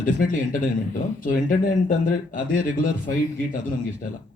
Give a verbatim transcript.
Definitely entertainment. So entertainment ಅಂದರೆ ಅದೇ regular fight ಗೀಟ್ ಅದು ನಮ್ಗೆ ಇಷ್ಟ ಇಲ್ಲ.